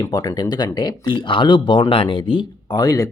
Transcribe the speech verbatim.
Important. ఎందుకంటే ఈ ఆలు బోండా అనేది ఆయిల్